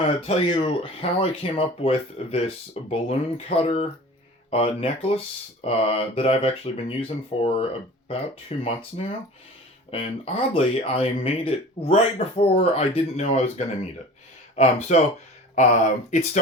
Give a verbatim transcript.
I'll tell you how I came up with this balloon cutter uh, necklace uh, that I've actually been using for about two months now. And oddly, I made it right before I didn't know I was going to need it. Um, so uh, it started